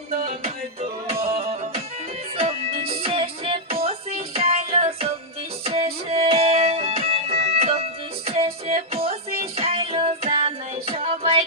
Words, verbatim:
চব্বিশ শেষে পঁচিশ আইলো চব্বিশ শেষে চব্বিশ শেষে পঁচিশ আইলো জানাই সবাই